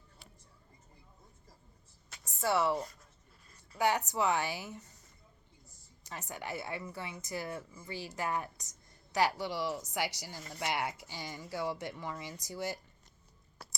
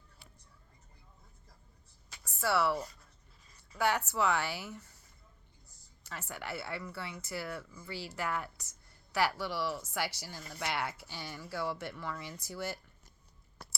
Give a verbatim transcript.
So that's why I said I, I'm going to read that that little section in the back and go a bit more into it.